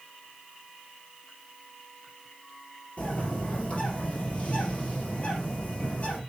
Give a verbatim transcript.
(no speech)